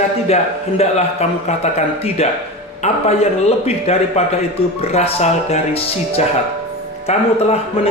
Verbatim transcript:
Tidak, hendaklah kamu katakan tidak. Apa yang lebih daripada itu berasal dari si jahat. Kamu telah menerima